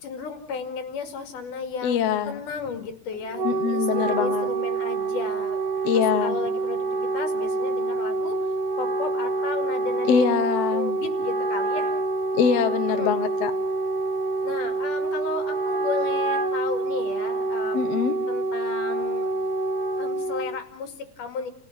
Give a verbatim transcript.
cenderung pengennya suasana yang iya. tenang gitu ya. Mm-hmm, bener banget. Instrumen aja. Iya. Kalau lagi produktivitas biasanya dengar lagu pop-pop atau nada-nada iya. beat gitu kali ya. Iya bener hmm. banget Kak. Nah um, kalau aku boleh tahu nih ya um, mm-hmm. tentang um, selera musik kamu nih.